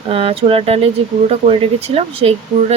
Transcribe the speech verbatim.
ছোলার ডালে যে গুঁড়োটা করে রেখেছিলাম সেই গুঁড়োটা